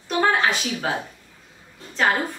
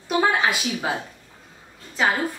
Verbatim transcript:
তোমার আশীর্বাদ চারু